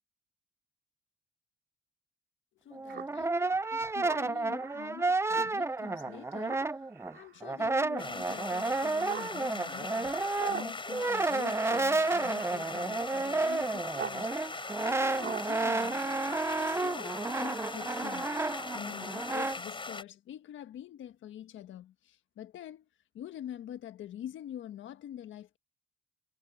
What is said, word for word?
Through that, his morning promise comes later. I'm sure that whispers, we could have been there for each other. But then you remember that the reason you are not in their life